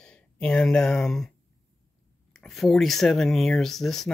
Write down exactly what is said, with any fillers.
And um, forty-seven years, this